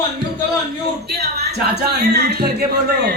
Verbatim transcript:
Unmute करो, unmute चाचा, unmute करके बोलो।